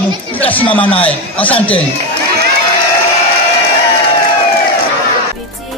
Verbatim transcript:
Tutasimama naye. Asante.